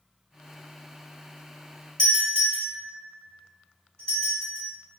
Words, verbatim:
(no speech)